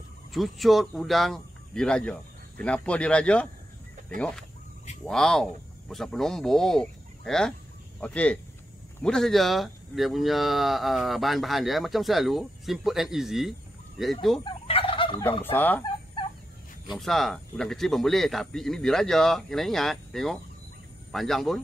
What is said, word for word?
Cucur udang diraja. Kenapa diraja? Tengok. Wow, besar penombok. Ya. Okey. Mudah saja dia punya uh, bahan-bahan dia macam selalu, simple and easy, iaitu udang besar. Udang besar, udang kecil pun boleh, tapi ini diraja. Kena ingat, tengok. Panjang pun